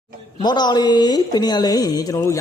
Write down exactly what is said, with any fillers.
မော်တော်လေးပင်နေရလဲကျွန်တော်တို့